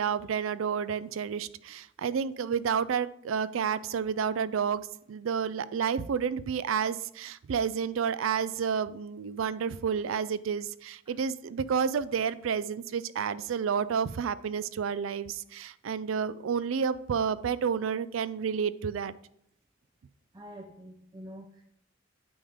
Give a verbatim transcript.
loved and adored and cherished. I think without our uh, cats or without our dogs, the li- life wouldn't be as pleasant or as um, wonderful as it is. It is because of their presence which adds a lot of happiness to our lives, and uh, only a p- pet owner can relate to that. I agree. You know,